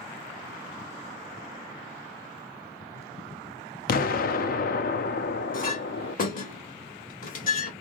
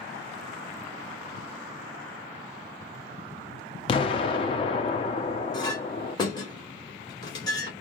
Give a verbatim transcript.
(no speech)